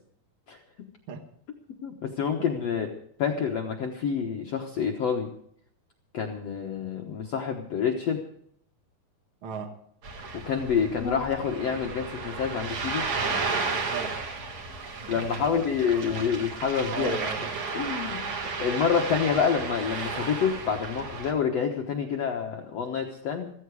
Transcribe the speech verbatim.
بس ممكن آه، فاكر لما كان في شخص إيطالي كان آه، مصاحب ريتشل، اه. وكان بي... كان راح ياخد يعمل جلسة مساج عند فيلو، اه. لما حاول ي- ي- يتحرك بيها. المرة التانية بقى لما لما سابته بعد الموقف ده ورجعت له تاني كده وان نايت ستاند،